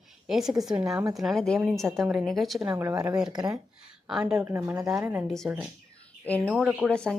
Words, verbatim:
இயேசு கிறிஸ்துவின் நாமத்தினால தேவனின் சத்தங்கிற நிகழ்ச்சிக்கு நான் உங்களை வரவேற்கிறேன். ஆண்டவருக்கு நான் மனதார நன்றி சொல்கிறேன். என்னோட கூட சங்க